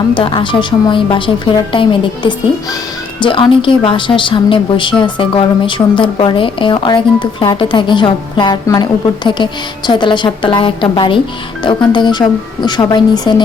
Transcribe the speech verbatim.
তো আসার সময় বাসায় ফেরার টাইমে দেখতেছি যে অনেকে বাসার সামনে বসে আছে গরমে সন্ধ্যার পরে। ওরা কিন্তু ফ্ল্যাটে থাকে, সব ফ্ল্যাট মানে উপর থেকে ছয়তলা সাততলা একটা বাড়ি, তো ওখান থেকে সব সবাই নিচে